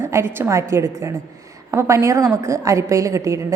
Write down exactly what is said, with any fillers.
അരിച്ച് മാറ്റിയെടുക്കുകയാണ്. അപ്പോൾ പനീർ നമുക്ക് അരിപ്പയിൽ കിട്ടിയിട്ടുണ്ട്.